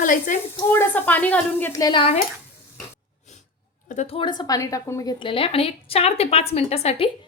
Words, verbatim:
घालायचंय. थोडंसं पाणी घालून घेतलेलं आहे. आता थोडंसं पाणी टाकून मी घेतलेलं आहे आणि एक चार ते पाच मिनिटासाठी